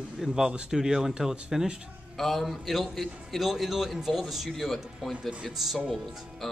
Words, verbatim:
involve the studio until it's finished? Um, it'll it, it'll it'll involve a studio at the point that it's sold. Um,